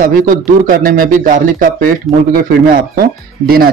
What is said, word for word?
सभी को दूर करने में भी गार्लिक का पेस्ट मुल्क के फीड में आपको देना